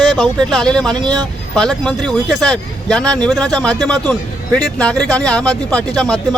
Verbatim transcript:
भाऊपेठला आलेले माननीय पालकमंत्री उईके साहेब यांना निवेदनाच्या माध्यमातून पीडित नागरिक आणि आम आदमी पार्टीच्या माध्यमातून